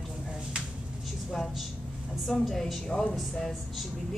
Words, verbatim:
She's Welsh, and someday, she always says, she'll be